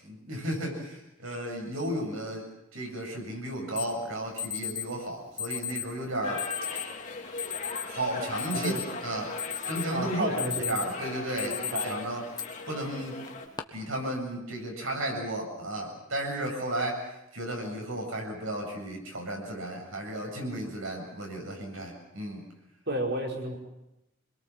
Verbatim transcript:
呃，游泳的这个水平比我高，然后体力也比我好，所以那时候有点好强气啊，争强斗狠这样，对对对，想着不能比他们这个差太多啊。但是后来觉得以后还是不要去挑战自然，还是要敬畏自然，我觉得应该，嗯。对，我也是